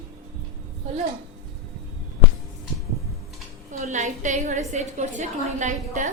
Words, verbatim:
হলো, ও লাইটটা এই ঘরে সেট করছে, টুনি লাইটটা।